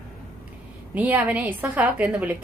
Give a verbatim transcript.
നീ അവനെ ഇസഹാക്ക് എന്ന് വിളിക്കണം.